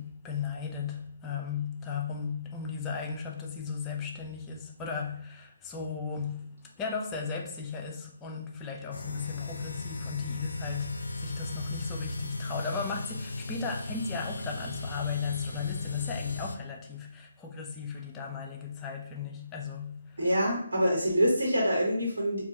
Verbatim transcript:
beneidet. Ähm, darum, um diese Eigenschaft, dass sie so selbstständig ist oder so, ja doch sehr selbstsicher ist und vielleicht auch so ein bisschen progressiv und die Edith halt sich das noch nicht so richtig traut. Aber macht sie, später fängt sie ja auch dann an zu arbeiten als Journalistin. Das ist ja eigentlich auch relativ progressiv für die damalige Zeit, finde ich. Also ja, aber sie löst sich ja da irgendwie von